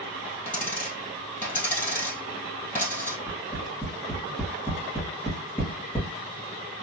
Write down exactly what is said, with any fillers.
(no speech)